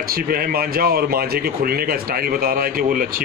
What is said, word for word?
लच्छी पे है मांझा और मांझे के खुलने का स्टाइल बता रहा है कि वो लच्छी